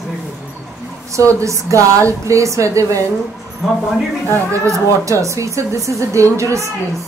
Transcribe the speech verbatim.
So this Gal place where they went, uh, there was water. So he said this is a dangerous place.